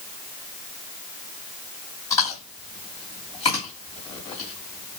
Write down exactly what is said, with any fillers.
(no speech)